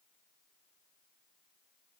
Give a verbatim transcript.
(no speech)